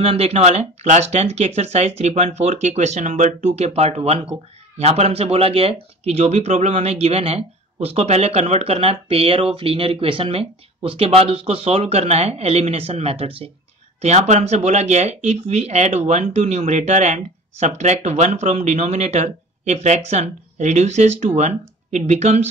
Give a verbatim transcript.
हम देखने वाले हैं क्लास टेंथ की एक्सरसाइज थ्री पॉइंट फोर के क्वेश्चन नंबर टू के पार्ट वन को। यहाँ पर हमसे बोला गया है कि जो भी प्रॉब्लम हमें गिवन है उसको पहले कन्वर्ट करना है पेयर ऑफ लीनियर इक्वेशन में, उसके बाद उसको सॉल्व करना है एलिमिनेशन मेथड से। तो यहाँ पर हमसे बोला गया है if we add one two numerator and subtract one from denominator a fraction reduces to one it becomes